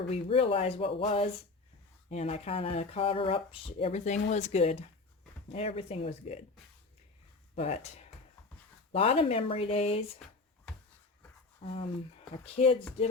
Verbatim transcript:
we realized what was, and I kind of caught her up. Everything was good. Everything was good. But a lot of memory days. Um, our kids did